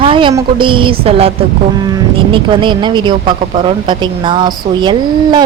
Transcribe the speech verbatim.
Hi அம்முக்குடீஸ் எல்லாத்துக்கும். இன்றைக்கி வந்து என்ன வீடியோ பார்க்க போகிறோன்னு பார்த்தீங்கன்னா, ஸோ எல்லா